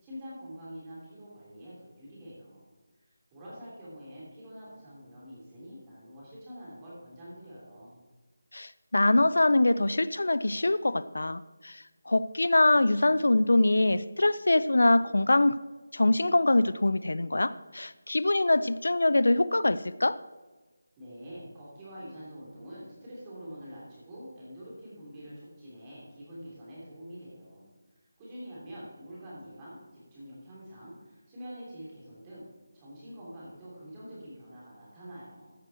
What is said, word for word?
심장 건강이나 피로 관리에 더 유리해요. 몰아서 할 경우엔 피로나 부상 위험이 있으니 나누어 실천하는 걸 권장드려요. 나눠서 하는 게 더 실천하기 쉬울 것 같다. 걷기나 유산소 운동이 스트레스 해소나 건강, 정신 건강에도 도움이 되는 거야? 기분이나 집중력에도 효과가 있을까? 네, 걷기와 유산소 운동은 스트레스 호르몬을 낮추고 엔도르핀 분비를 촉진해 기분 개선에 도움이 돼요. 꾸준히 하면 우울감 예방, 집중력 향상, 수면의 질 개선 등 정신 건강에도 긍정적인 변화가 나타나요.